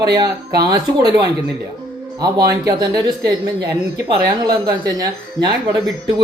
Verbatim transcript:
പറയാ കാശ് കൂടുതൽ വാങ്ങിക്കുന്നില്ല. ആ വാങ്ങിക്കാത്തതിൻ്റെ ഒരു സ്റ്റേറ്റ്മെൻറ്റ് എനിക്ക് പറയാനുള്ളത് എന്താണെന്ന് വെച്ച് കഴിഞ്ഞാൽ, ഞാൻ ഇവിടെ വിട്ടു